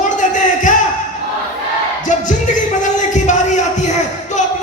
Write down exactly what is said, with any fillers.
छोड़ देते हैं क्या? जब जिंदगी बदलने की बारी आती है तो